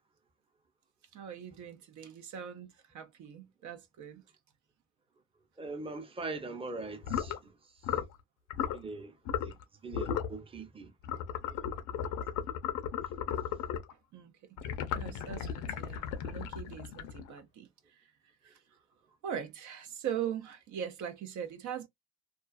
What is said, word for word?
How are you doing today? You sound happy. That's good. Um, I'm fine. I'm all right. It's been a it's been a okay day. Okay. That's that's good to hear. An okay day is not a bad day. All right. So yes, like you said, it has.